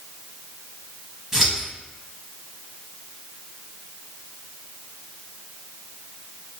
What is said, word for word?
(no speech)